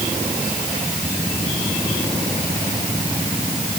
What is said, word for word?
(no speech)